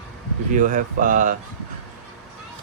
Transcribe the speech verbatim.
if you have uh